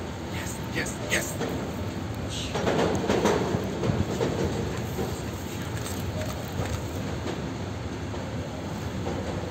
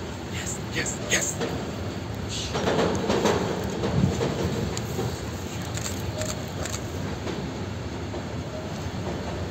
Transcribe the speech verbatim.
Yes, yes, yes.